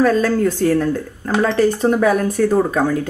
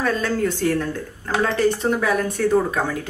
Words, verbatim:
വെല്ലം യൂസ് ചെയ്യുന്നുണ്ട്. നമ്മൾ ആ ടേസ്റ്റ് ഒന്ന് ബാലൻസ് ചെയ്ത് കൊടുക്കാൻ വേണ്ടിയിട്ട്.